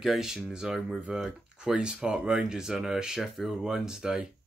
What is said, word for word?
relegation zone with uh, Queen's Park Rangers and uh, Sheffield Wednesday.